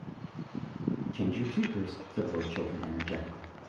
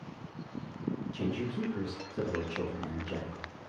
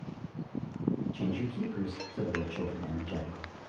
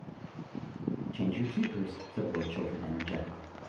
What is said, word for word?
Change your tutors to play children energetically.